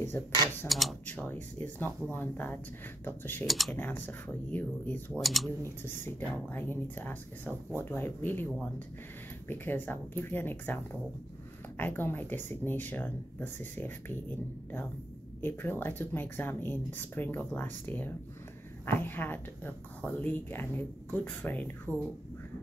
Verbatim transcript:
It's a personal choice. It's not one that Doctor Shay can answer for you. It's one you need to sit down and you need to ask yourself, what do I really want? Because I will give you an example. I got my designation, the C C F P, in um, April. I took my exam in spring of last year. I had a colleague and a good friend who